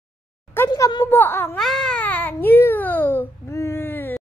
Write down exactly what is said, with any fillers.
Kan kamu bohongan. You.